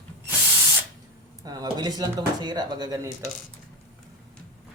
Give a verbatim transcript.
Ah, mabilis lang itong masira pag ganito.